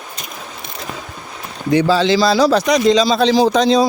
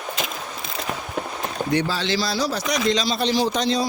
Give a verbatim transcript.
Di bali man, no? Basta di lang makalimutan yung